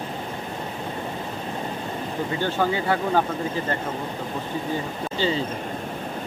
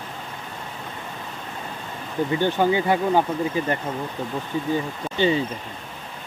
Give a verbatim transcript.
তো ভিডিওর সঙ্গেই থাকুন, আপনাদেরকে দেখাবো। তো বসতি দিয়ে হচ্ছে এই দেখেন